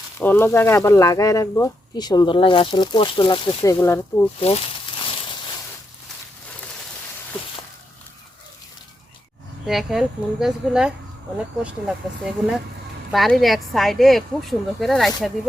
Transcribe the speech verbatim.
অন্য জায়গায় আবার লাগায় রাখবো। কি সুন্দর লাগে, আসলে কষ্ট লাগতেছে এগুলার তুলতে। দেখেন ফুল গাছগুলা অনেক কষ্ট লাগতেছে, এগুলা বাড়ির এক সাইডে খুব সুন্দর করে রাখা দিব।